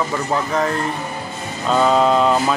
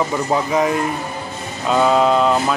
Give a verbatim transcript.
berbagai uh,